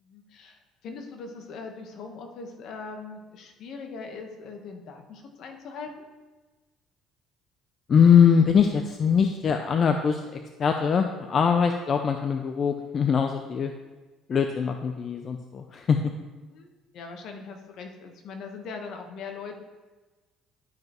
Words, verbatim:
Mhm. Findest du, dass es, äh, durchs Homeoffice, ähm, schwieriger ist, äh, den Datenschutz einzuhalten? Hm, bin ich jetzt nicht der allergrößte Experte, aber ich glaube, man kann im Büro genauso viel Blödsinn machen wie sonst wo. Mhm. Ja, wahrscheinlich hast du recht. Also, ich meine, da sind ja dann auch mehr Leute